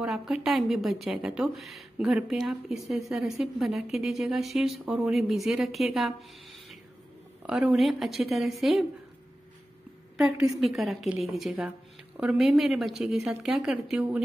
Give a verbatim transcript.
और आपका टाइम भी बच जाएगा। तो घर पे आप इस तरह से बना के दीजिएगा शीट्स और उन्हें बिजी रखिएगा और उन्हें अच्छी तरह से प्रैक्टिस भी करा के ले लीजिएगा। और मैं मेरे बच्चे के साथ क्या करती हूँ,